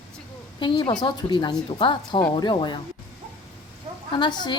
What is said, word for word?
팽이버섯 조리 난이도가 더 어려워요. 하나씩